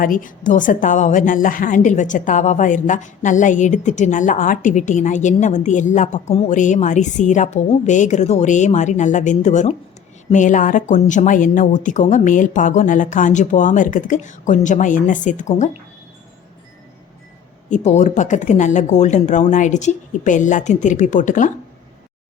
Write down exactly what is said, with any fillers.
மாதிரி தோசை தாவாவை நல்லா ஹேண்டில் வச்ச தாவாவாக இருந்தால் நல்லா எடுத்துட்டு நல்லா ஆட்டி விட்டிங்கன்னா எண்ணெய் வந்து எல்லா பக்கமும் ஒரே மாதிரி சீராக போகும், வேகிறதும் ஒரே மாதிரி நல்லா வெந்து வரும். மேலார கொஞ்சமாக எண்ணெய் ஊற்றிக்கோங்க. மேல் பாகம் நல்லா காஞ்சு போகாமல் இருக்கிறதுக்கு கொஞ்சமாக எண்ணெய் சேர்த்துக்கோங்க. இப்போ ஒரு பக்கத்துக்கு நல்லா கோல்டன் ப்ரௌன் ஆகிடுச்சு. இப்போ எல்லாத்தையும் திருப்பி போட்டுக்கலாம்.